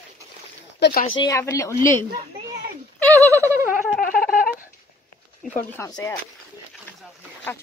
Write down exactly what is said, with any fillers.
Look guys, so you have a little loo. You probably can't see it.